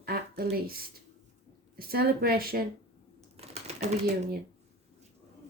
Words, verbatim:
at the least. A celebration, a reunion.